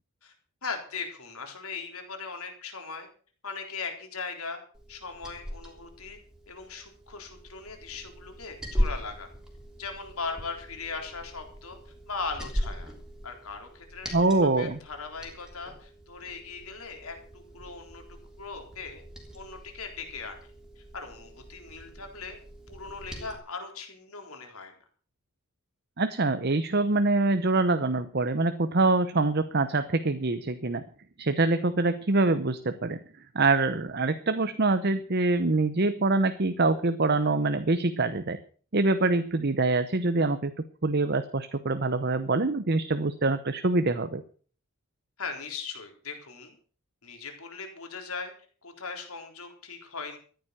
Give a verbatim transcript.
হ্যাঁ, দেখুন আসলে এই ব্যাপারে অনেক সময় অনেকে একই জায়গা, সময়, অনুভূতি এবং সূক্ষ্ম সূত্র নিয়ে দৃশ্যগুলোকে জোড়া লাগান। যেমন বারবার ফিরে আসা শব্দ বা আলো ছায়া। আর কারো ক্ষেত্রে শব্দভেদ ও! ধারাবাহিকতা ধরে এগিয়ে গেলে এক টুকরো অন্য টুকরোকে অন্যটিকে ডেকে আনে। আর অনুভূতি মিল থাকলে পুরনো লেখা আরো ছিন্ন মনে হয় না। আচ্ছা, এইসব মানে জোড়া লাগানোর পরে মানে কোথাও সংযোগ কাঁচা থেকে গিয়েছে কিনা, সেটা লেখকেরা কিভাবে বুঝতে পারেন? আর আরেকটা প্রশ্ন আছে যে, নিজে পড়া নাকি কাউকে পড়ানো মানে বেশি কাজে দেয়? এ ব্যাপারে একটু দ্বিধায় আছি। যদি আমাকে একটু খুলে বা স্পষ্ট করে ভালোভাবে বলেন, জিনিসটা বুঝতে অনেকটা সুবিধে হবে। হ্যাঁ, নিশ্চয়ই। দেখুন, নিজে পড়লে বোঝা যায় কোথায় সংযোগ ঠিক হয়নি